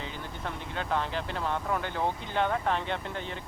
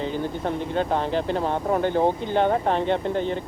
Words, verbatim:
എഴുന്നൂറ്റി സംതിങ്ങിൻ്റെ ടാങ്ക് ആപ്പിൻ്റെ മാത്രമുണ്ട്, ലോക്കില്ലാതെ ടാങ്ക് ആപ്പിൻ്റെ ഈ ഒരു